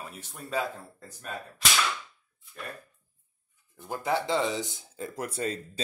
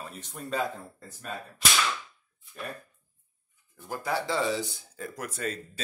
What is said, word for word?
when you swing back and, and smack him. Okay? Because what that does, it puts a